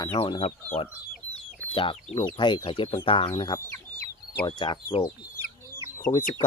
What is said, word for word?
เฮานะครับปลอดจากโรคภัยไข้เจ็บต่างๆนะครับปลอดจากโรคโควิด สิบเก้า